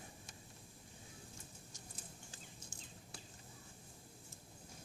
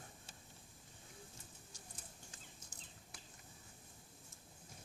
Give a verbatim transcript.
(no speech)